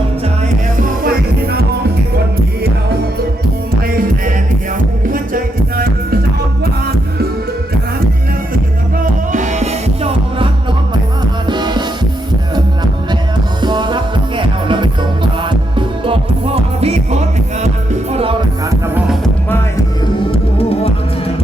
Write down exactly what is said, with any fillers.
พี่ขอแต่งงานเพราะเรารักกัน